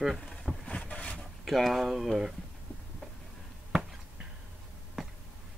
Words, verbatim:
car euh,